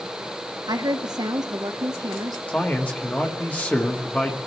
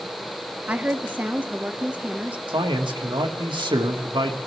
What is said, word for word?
I heard the sounds the working scanners. Clients cannot be served by